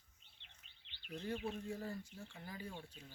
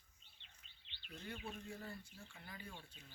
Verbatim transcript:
பெரிய பொருவியெல்லாம் இருந்துச்சுன்னா கண்ணாடியே உடச்சிருங்க.